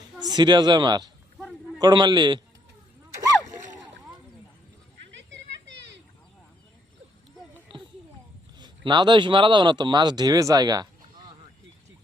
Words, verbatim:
serious আমার কড় মারলি না দাও মারা দাও না তো মাছ ঢেবে জায়গা